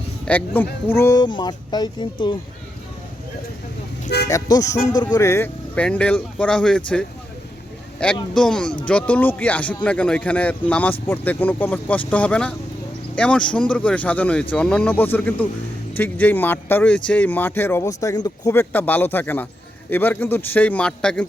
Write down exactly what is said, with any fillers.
একদম পুরো মাঠটাই কিন্তু এত সুন্দর করে প্যান্ডেল করা হয়েছে, একদম যত লোকই আসুক না কেন এখানে নামাজ পড়তে কোনো কষ্ট হবে না, এমন সুন্দর করে সাজানো হয়েছে। অন্যান্য বছর কিন্তু ঠিক যেই মাঠটা রয়েছে এই মাঠের অবস্থা কিন্তু খুব একটা ভালো থাকে না, এবার কিন্তু সেই মাঠটা কিন্তু